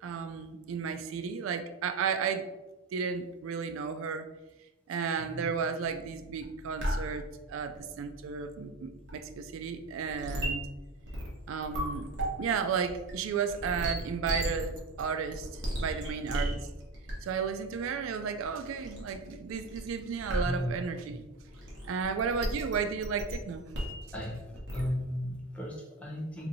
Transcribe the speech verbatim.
um, in my city. Like I, I, I didn't really know her, and there was like this big concert at the center of M- Mexico City, and um, yeah, like she was an invited artist by the main artist. So I listened to her, and I was like, oh, okay, like this, this gives me a lot of energy. Uh, what about you? Why do you like techno? I um, first I think